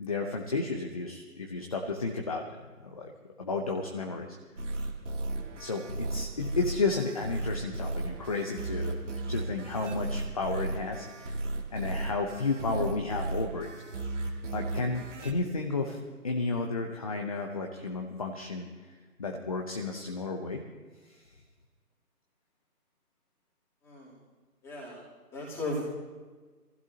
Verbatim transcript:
they're factitious if you if you stop to think about it, like about those memories. So it's it, it's just an, an interesting topic and crazy to to think how much power it has and how few power we have over it. Like, can can you think of any other kind of like human function that works in a similar way? Mm, yeah, that's a